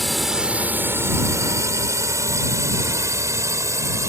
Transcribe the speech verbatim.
(no speech)